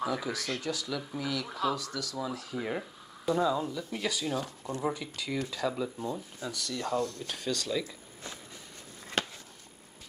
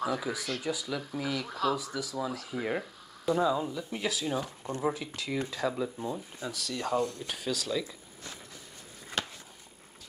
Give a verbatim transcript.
Okay, so just let me close this one here. So now let me just, you know, convert it to tablet mode and see how it feels like.